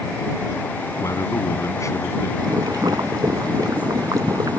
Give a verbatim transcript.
where the woman should have been.